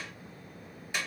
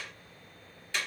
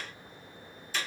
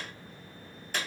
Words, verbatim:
(no speech)